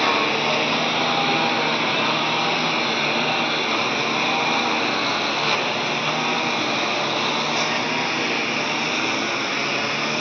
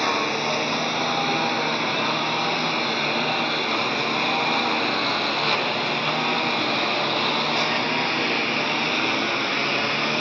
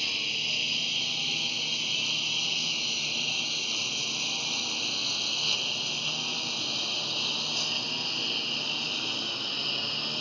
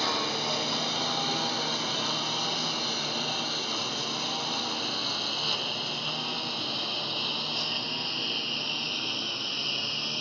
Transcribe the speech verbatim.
(no speech)